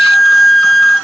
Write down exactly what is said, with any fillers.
(no speech)